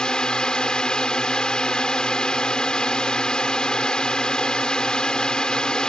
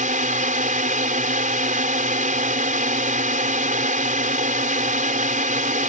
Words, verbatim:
(no speech)